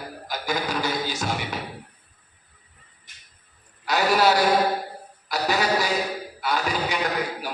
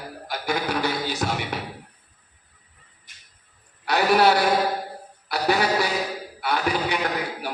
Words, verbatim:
അദ്ദേഹത്തിന്റെ ഈ സാമീപ്യം ആയതിനാൽ അദ്ദേഹത്തെ ആദരിക്കേണ്ടത്